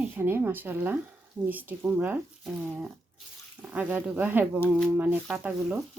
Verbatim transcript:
এখানে মাশাআল্লাহ মিষ্টি কুমড়ার আগাডোগা এবং মানে পাতাগুলো